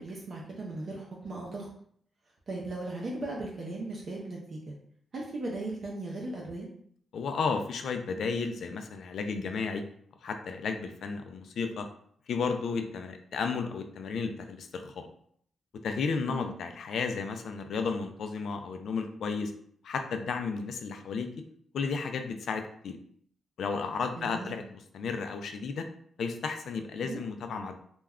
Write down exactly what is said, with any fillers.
يسمع كده من غير حكم أو ضغط. طيب لو العلاج بقى بالكلام مش جايب نتيجة، هل في بدايل تانية غير الأدوية؟ هو آه، في شوية بدايل زي مثلًا العلاج الجماعي أو حتى العلاج بالفن أو الموسيقى، في برضه التم التأمل أو التمارين اللي بتاعة الاسترخاء، وتغيير النمط بتاع الحياة زي مثلًا الرياضة المنتظمة أو النوم الكويس، وحتى الدعم من الناس اللي حواليكِ، كل دي حاجات بتساعد كتير. ولو الأعراض بقى جميل. طلعت مستمرة أو شديدة، فيستحسن يبقى لازم متابعة مع